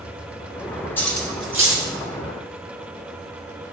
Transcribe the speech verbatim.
(no speech)